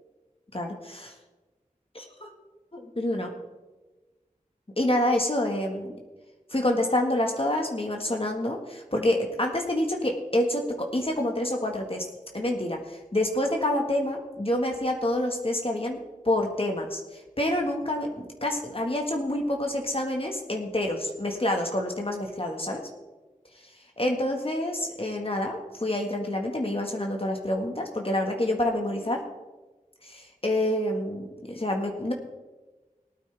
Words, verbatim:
Claro. Luna. Y nada, eso, em, fui contestándolas todas, me iban sonando, porque antes te he dicho que he hecho, hice como tres o cuatro test, es mentira. Después de cada tema, yo me hacía todos los test que habían por temas, pero nunca, casi, había hecho muy pocos exámenes enteros, mezclados, con los temas mezclados, ¿sabes? Entonces, eh, nada, fui ahí tranquilamente, me iban sonando todas las preguntas, porque la verdad que yo para memorizar, eh, o sea, me- no-